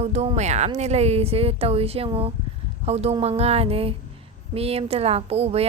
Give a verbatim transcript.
ꯍꯧꯗꯣꯡ ꯃꯌꯥꯝꯅꯦ ꯂꯩꯔꯤꯁꯦ ꯇꯧꯔꯤꯁꯦ ꯌꯦꯡꯉꯣ ꯍꯧꯗꯣꯡ ꯃꯉꯥꯅꯦ ꯃꯤ ꯑꯃꯇ ꯂꯥꯛꯄ ꯎꯕ